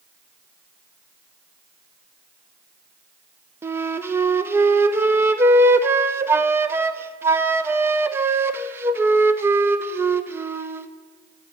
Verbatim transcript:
(no speech)